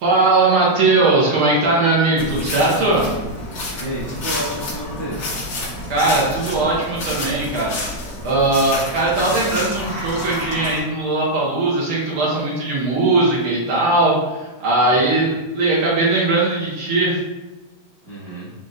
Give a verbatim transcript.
Fala, Matheus, como é que tá, meu amigo? Tudo certo? E aí, tudo ótimo com você? Cara, tudo ótimo também, cara. Ah, cara, eu tava lembrando de um show que eu tinha aí no Lollapalooza. Eu sei que tu gosta muito de música e tal. Aí le- acabei lembrando de ti. Uhum.